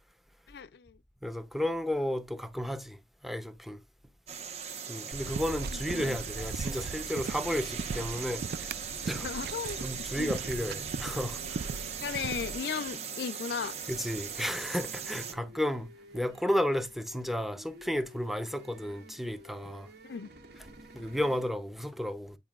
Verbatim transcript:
응, 응. 그래서 그런 것도 가끔 하지. 아이 쇼핑. 음, 근데 그거는 주의를 해야 돼. 내가 진짜 실제로 사버릴 수 있기 때문에 좀 주의가 필요해. 약간의 위험이구나. 그치. 가끔 내가 코로나 걸렸을 때 진짜 쇼핑에 돈을 많이 썼거든. 집에 있다가. 위험하더라고. 무섭더라고.